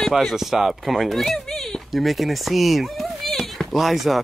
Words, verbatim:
Liza, stop. Come on. What do you mean? You're making a scene. What do you mean? Liza.